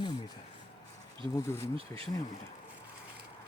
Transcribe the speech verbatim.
Peşiniyor muydu? Bizim o gördüğümüz peşiniyor muydu?